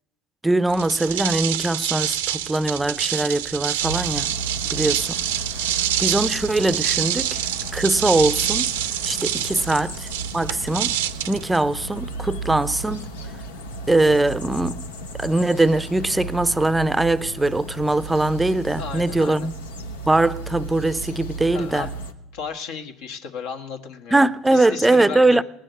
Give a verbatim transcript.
Düğün olmasa bile hani nikah sonrası toplanıyorlar, bir şeyler yapıyorlar falan ya, biliyorsun. Biz onu şöyle düşündük. Kısa olsun, işte iki saat maksimum. Nikah olsun, kutlansın. Ee, Ne denir? Yüksek masalar, hani ayaküstü böyle oturmalı falan değil de, ne Aynen diyorlar? aynen. Bar taburesi gibi değil Ha, de. var var şey gibi işte böyle anladım ya. Ha, İs, evet ismini evet öyle. vermiyorum.